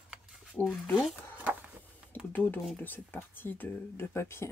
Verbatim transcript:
au dos, au dos donc de cette partie de, de papier